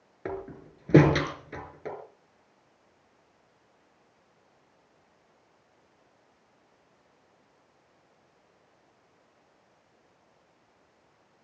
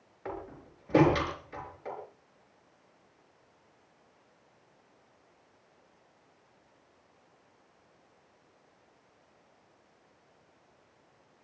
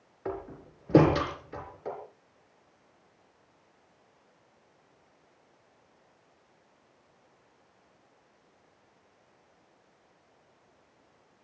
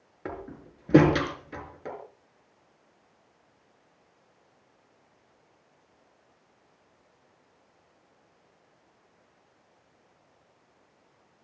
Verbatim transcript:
(no speech)